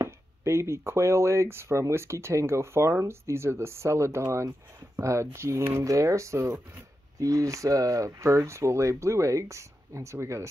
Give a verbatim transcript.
baby quail eggs from Whiskey Tango Farms. These are the Celadon uh, gene there, so these uh, birds will lay blue eggs, and so we got a